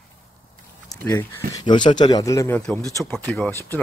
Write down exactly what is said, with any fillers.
예, 열 살짜리 아들내미한테 엄지척 받기가 쉽진